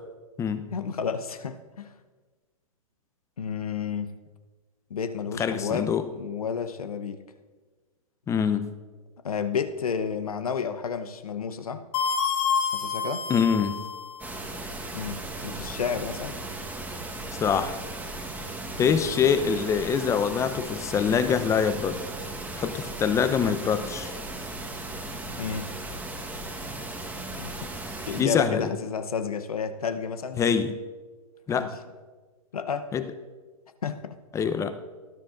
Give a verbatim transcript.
يا مم. عم خلاص. مم، بيت ملهوش خارج ابواب الصندوق. ولا شبابيك. مم. آه، بيت آه، معنوي او حاجه مش ملموسه، صح؟ حاسسها كده. مم. مم، الشعر مثلا. صح. ايه الشيء اللي اذا وضعته في الثلاجة لا يبرد؟ حطه في الثلاجة ما يبردش. مم، دي اجابه سهلة كده دي. حاسسها ساذجه شويه، التلج مثلا. هي. ماشي. لا. لا. ايه ده؟ ايوه لا.